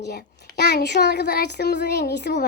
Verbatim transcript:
Yani şu ana kadar açtığımızın en iyisi bu